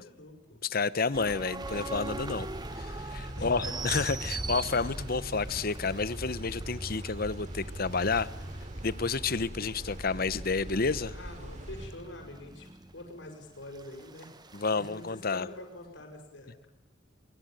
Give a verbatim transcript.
Os caras têm a manha, velho. Não podia falar nada, não. Ó, oh, oh, foi muito bom falar com você, cara. Mas infelizmente eu tenho que ir, que agora eu vou ter que trabalhar. Depois eu te ligo pra gente trocar mais ideia, beleza? Ah, fechou, meu amigo. A gente conta mais histórias aí, né? Vamos, vamos contar.